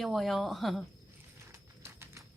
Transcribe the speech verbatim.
어려워요.